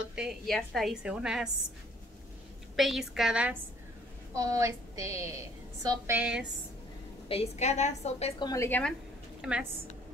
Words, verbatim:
Ya hasta hice unas pellizcadas o este sopes, pellizcadas, sopes, como le llaman. ¿Qué más?